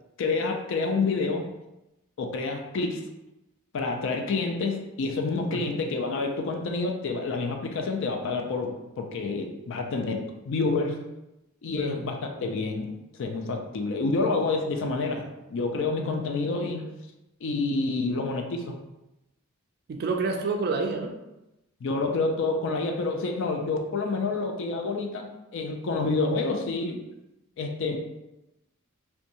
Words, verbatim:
Crea, crea un video o crea clips para atraer clientes y esos mismos clientes que van a ver tu contenido, te va- la misma aplicación te va a pagar por, porque vas a tener viewers y es bastante bien, es muy factible. Y yo lo hago de, de esa manera. Yo creo mi contenido y, y lo monetizo. Y tú lo creas todo con la I A, ¿no? Yo lo creo todo con la I A, pero sí, no, yo por lo menos lo que hago ahorita eh, con los videojuegos, sí, este,